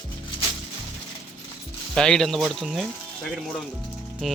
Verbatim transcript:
Packet ఎంత పడుతుంది? Packet మూడు వందలు.